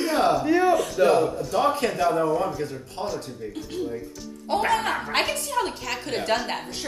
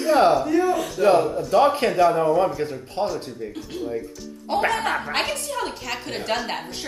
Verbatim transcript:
Yeah. Yeah. So, no, a dog can't dial nine one one because their paws are too big. Like. Oh my god! I can see how the cat could have yeah. done that for sure.